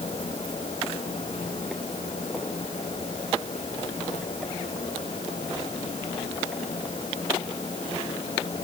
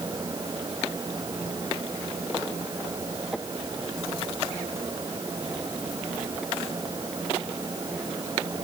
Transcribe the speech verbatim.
(no speech)